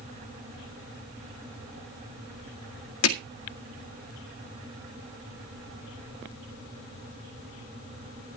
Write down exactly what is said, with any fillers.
(no speech)